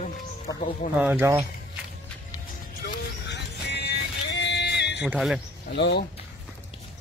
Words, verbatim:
हाँ जाओ उठा ले। हेलो